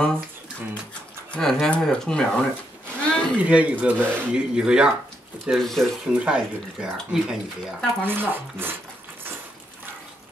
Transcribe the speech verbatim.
嗯嗯，那两天还得冲苗呢，嗯，一天一个个一一个样，这这青菜就是这样，一天一个样。大黄领导。嗯。